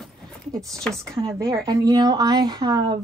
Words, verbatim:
it's just kind of there. And you know, I have